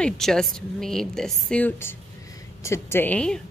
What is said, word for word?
I just made this suit today.